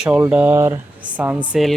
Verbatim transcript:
shoulder, Sunsilk,